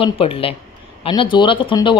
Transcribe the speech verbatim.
पण पडलाय आणि जोराचा थंड